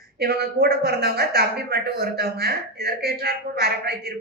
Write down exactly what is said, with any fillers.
இவங்க கூட பிறந்தவங்க தம்பி மட்டும் ஒருத்தவங்க. இதற்கேற்றாற்போல் வரன்களை